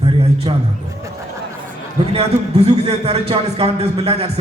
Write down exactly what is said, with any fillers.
በሬ አይቻልም። ምክንያቱም ብዙ ጊዜ ጠርቻለሁ እስካሁን ድረስ ምላሽ